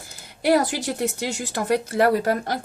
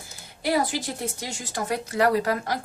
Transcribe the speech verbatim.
Et ensuite j'ai testé juste en fait là où est pas un